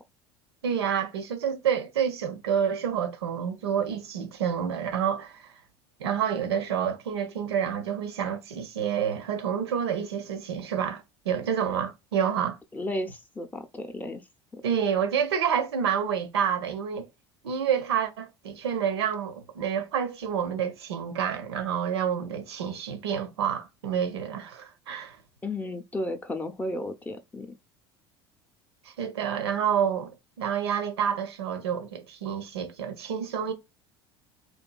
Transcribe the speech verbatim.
对呀，比如说这这这首歌是和同桌一起听的，然后然后有的时候听着听着，然后就会想起一些和同桌的一些事情，是吧？有这种吗？有哈。类似吧，对，类似。对，我觉得这个还是蛮伟大的，因为音乐它的确能让能唤起我们的情感，然后让我们的情绪变化，有没有觉得？嗯，对，可能会有点，嗯。是的，然后然后压力大的时候就我就听一些比较轻松